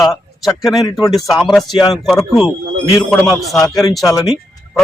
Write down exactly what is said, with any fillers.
చక్కనైనటువంటి సామరస్యాన్ని కొరకు మీరు కూడా మాకు సహకరించాలని